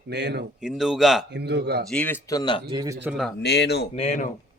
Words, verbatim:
నేను హిందువుగా హిందువుగా జీవిస్తున్న జీవిస్తున్న నేను నేను